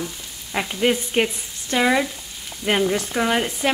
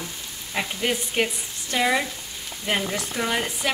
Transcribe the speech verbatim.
After this gets stirred, then I'm just going to let it simmer.